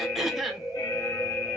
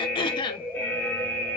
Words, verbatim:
(no speech)